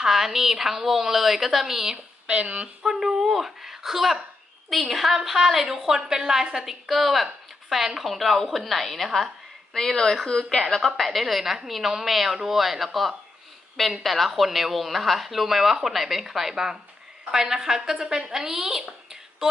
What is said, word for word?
ค่ะนี่ทั้งวงเลยก็จะมีเป็นคนดูคือแบบติ่งห้ามพลาดเลยทุกคนเป็นลายสติกเกอร์แบบแฟนของเราคนไหนนะคะนี่เลยคือแกะแล้วก็แปะได้เลยนะมีน้องแมวด้วยแล้วก็เป็นแต่ละคนในวงนะคะรู้ไหมว่าคนไหนเป็นใครบ้างไปนะคะก็จะเป็นอันนี้